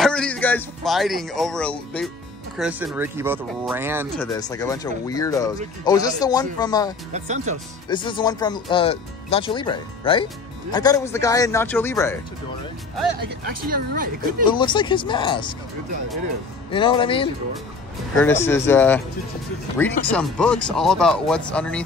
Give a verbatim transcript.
Why were these guys fighting over a... They, Chris and Ricky both ran to this like a bunch of weirdos. Oh, is this the one from... Uh, That's Santos. This is the one from uh, Nacho Libre, right? Yeah. I thought it was the guy in Nacho Libre. I, I, actually, yeah, you're right. It could be. It looks like his mask. It does. It is. You know what I mean? Curtis is uh, reading some books all about what's underneath